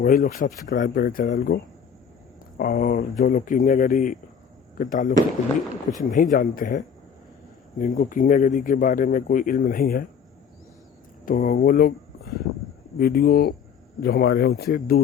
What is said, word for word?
वही लोग सब्सक्राइब करें चैनल को। और जो लोग कीमियागरी के ताल्लुक़ से कुछ भी कुछ नहीं जानते हैं, जिनको कीमियागरी के बारे में कोई इल्म नहीं है, तो वो लोग वीडियो जो हमारे हैं उनसे दूर